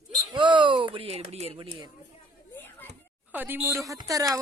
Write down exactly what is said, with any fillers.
ಓ ಬಡಿಯೇರು ಬಡಿಯೇರು ಬಡಿಯೇರು ಹದಿಮೂರು ಹತ್ತರ